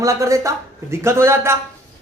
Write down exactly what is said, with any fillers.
हमला कर देता, फिर दिक्कत हो जाता।